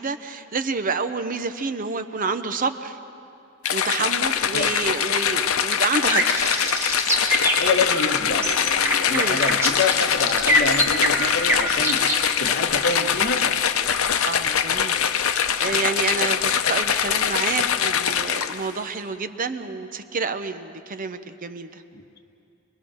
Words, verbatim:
ده لازم يبقى أول ميزة فيه إن هو يكون عنده صبر وتحمل و و ويبقى عنده هدف. هو لازم يبدأ إمم. حاجة جديدة تاخد على الأقل على مثلًا عشان تبقى عارفة تعمل في دماغك. آه، جميل. آآ يعني أنا اتبسطت أوي بالكلام معاك، والموضوع حلو جدًا، ومتشكرة أوي لكلامك الجميل ده.